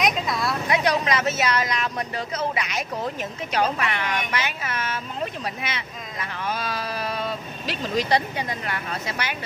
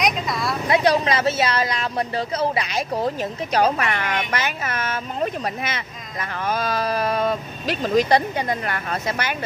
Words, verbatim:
Nói chung là bây giờ là mình được cái ưu đãi của những cái chỗ mà bán uh, mối cho mình ha, à. Là họ biết mình uy tín cho nên là họ sẽ bán được.